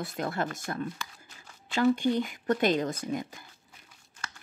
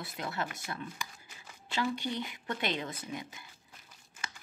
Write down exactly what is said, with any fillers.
Still have some chunky potatoes in it.